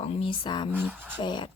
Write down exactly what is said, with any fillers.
มีสามมีแปด